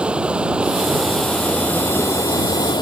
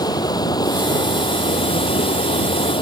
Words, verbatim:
(no speech)